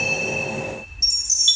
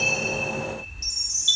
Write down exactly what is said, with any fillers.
(no speech)